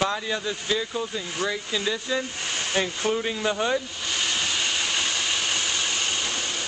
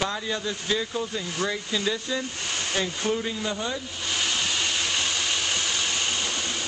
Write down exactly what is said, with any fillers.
Body of this vehicle is in great condition, including the hood.